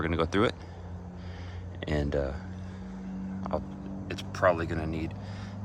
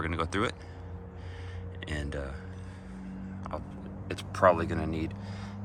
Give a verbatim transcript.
We're gonna go through it, and uh, I'll, it's probably gonna need